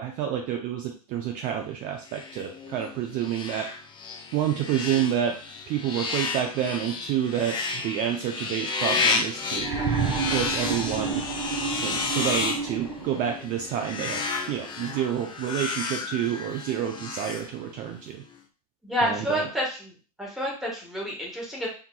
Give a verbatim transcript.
I felt like there, it was a, there was a childish aspect to kind of presuming that, one, to presume that people were great back then, and two, that the answer to today's problem is to force everyone you know, today to go back to this time they have, you know, zero relationship to or zero desire to return to. Yeah, I And feel uh, like that's I feel like that's really interesting.